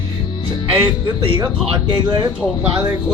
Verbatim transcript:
ไอ้นิติก็ถอดเกงเลยก็โถงมาเลย